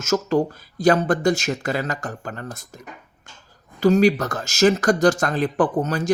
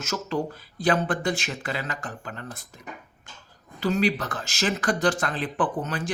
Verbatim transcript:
शकतो याबद्दल शेतकऱ्यांना कल्पना नसते. तुम्ही बघा, शेणखत जर चांगले पक्व म्हणजे